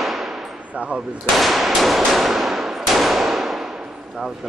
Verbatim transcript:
Sahur juga. Tahu